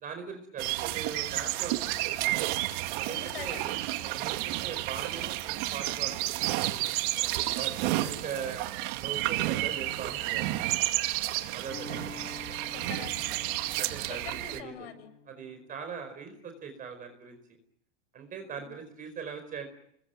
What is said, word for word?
దాని గురించి కాదు. ఇప్పుడు నేను డాన్స్‌లో చెప్తున్నాను. అదేంటంటే అన్నిటికంటే బాణీ పాటలు బట్ ఇంకా రోజు పెద్దగా చేసుకోవాల్సిందే. అదొకటి. అంటే దానికి తెలీదు. అది. అది చాలా రీల్స్ వచ్చాయి చాలా దాని గురించి. అంటే దాని గురించి రీల్స్ ఎలా వచ్చాయంటే